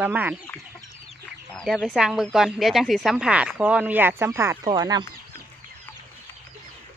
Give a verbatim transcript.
ประมาณเดี๋ยวไปสร้างเบิ่งก่อนเดี๋ยวจังสิสัมผัสขออนุญาตสัมผัสพอนำ